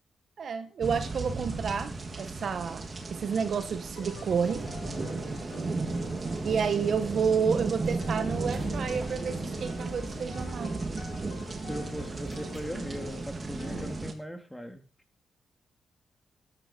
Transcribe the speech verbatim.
É, eu acho que eu vou comprar essa, esses negócios de silicone. E aí eu vou, eu vou testar no air fryer pra ver se esquenta arroz e feijão mais. Se eu fosse você, faria mesmo. Só que o problema é que eu não tenho uma air fryer.